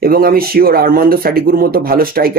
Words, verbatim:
এবং আমি sure Armando সাডিকুর মতো ভালো স্ট্রাইকার